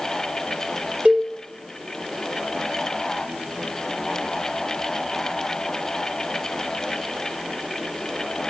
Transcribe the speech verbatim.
(no speech)